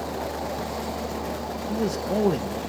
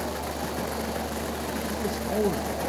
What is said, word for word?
What is old?